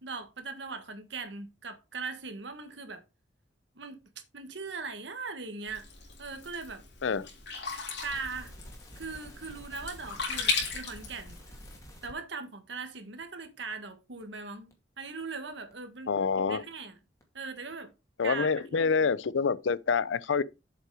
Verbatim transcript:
ดอกประจำจังหวัดขอนแก่นกับกาฬสินธุ์ว่ามันคือแบบมันมันชื่ออะไรอะอะไรอย่างเงี้ยเออก็เลยแบบเออกาคือคือรู้นะว่าดอกคูณเป็นขอนแก่นแต่ว่าจำของกาฬสินธุ์ไม่ได้ก็เลยกาดอกคูณไปมั้งอันนี้รู้เลยว่าแบบเออเป็นแน่ๆอ่ะเออแต่ก็แบบแต่ว่าไม่ไม่ได้แบบคิดว่าแบบจะกาเข้า